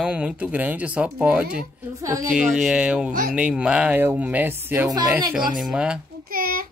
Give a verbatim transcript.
muito grande, só pode. É, porque ele é o Neymar, é o Messi, é o Messi, é o Neymar.